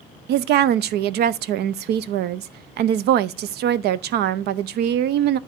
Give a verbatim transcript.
His gallantry addressed her in sweet words, and his voice destroyed their charm by the dreary mon-